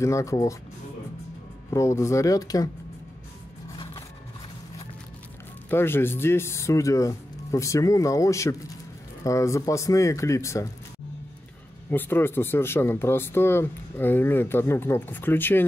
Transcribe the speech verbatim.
одинаковых провода зарядки. Также здесь, судя по всему, на ощупь запасные клипсы. Устройство совершенно простое, имеет одну кнопку включения.